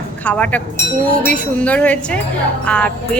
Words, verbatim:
খাওয়াটা খুবই সুন্দর হয়েছে আর